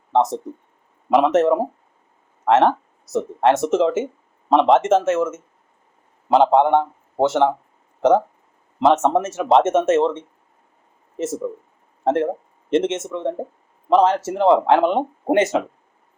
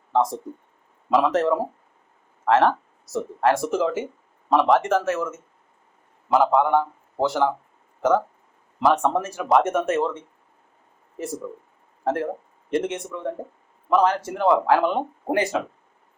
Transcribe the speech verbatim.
నా సొత్తు. మనమంతా ఎవరము? ఆయన సొత్తు. ఆయన సొత్తు కాబట్టి మన బాధ్యత అంతా ఎవరిది? మన పాలన పోషణ కదా, మనకు సంబంధించిన బాధ్యత అంతా ఎవరిది? యేసు ప్రభువు, అంతే కదా. ఎందుకు యేసు ప్రభువు అంటే మనం ఆయనకు చెందినవారు, ఆయన మనల్ని కొనేసినాడు.